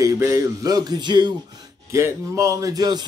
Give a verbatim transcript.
Baby, look at you, getting more than just